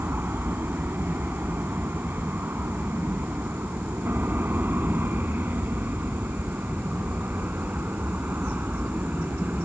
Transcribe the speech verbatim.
(no speech)